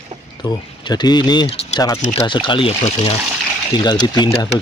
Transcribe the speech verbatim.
Tuh, jadi ini sangat mudah sekali ya prosesnya, tinggal dipindah